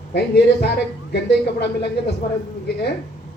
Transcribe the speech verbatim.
कहीं मेरे सारे गंदे ही कपड़ा मिलेंगे दस बारह